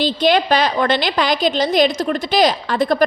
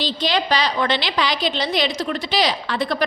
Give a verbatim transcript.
நீ கேட்ப, உடனே பேக்கெட்லேருந்து எடுத்து கொடுத்துட்டு அதுக்கப்புறம்